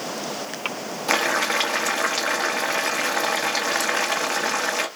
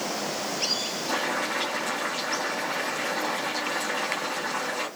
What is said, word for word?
(no speech)